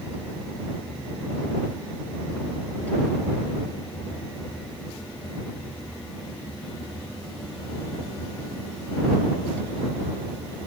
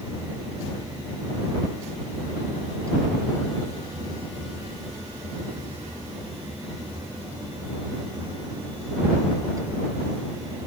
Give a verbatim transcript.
(no speech)